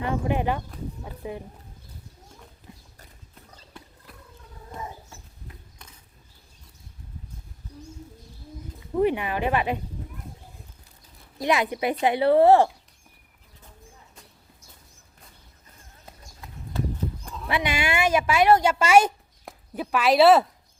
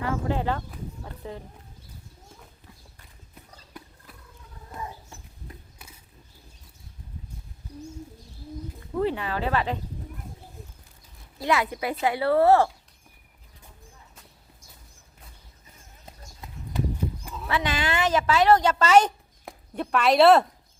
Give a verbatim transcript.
เอาไม่ได้แล้วบัดเซินอุ้ยหนาวได้บัดเลยอีหลายสิไปใส่ลูกมานะอย่าไปลูกอย่าไปอย่าไปเลย